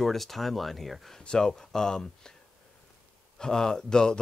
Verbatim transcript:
shortest timeline here. So um, uh, the, the